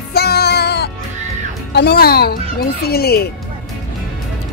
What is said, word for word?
sa ano nga, yung sili.